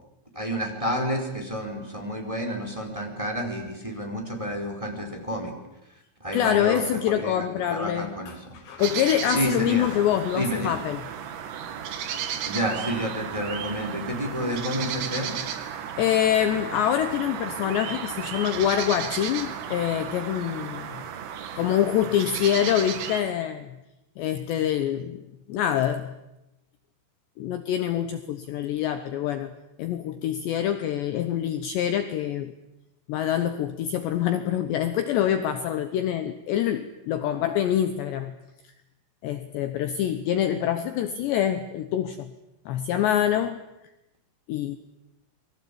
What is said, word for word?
Hay unas tablets que son, son muy buenas, no son tan caras y, y sirven mucho para dibujantes de cómic. Hay claro, eso quiero comprarle. Con eso. Porque él hace sí, lo mismo mira. que vos, lo hace papel. Ya, sí, yo te, te recomiendo. ¿Qué tipo de cómic es? Eh, ahora tiene un personaje que se llama Warwatching, eh, que es un, como un justiciero, ¿viste? Este, del, nada, no tiene mucha funcionalidad, pero bueno, es un justiciero que es un linchera que va dando justicia por mano propia. Después te lo voy a pasar, lo tiene, él lo comparte en Instagram. Este, pero sí, tiene, el proceso que él sigue es el tuyo, hacia mano y